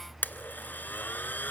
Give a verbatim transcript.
(no speech)